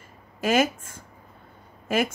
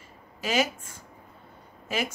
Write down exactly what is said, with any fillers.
x x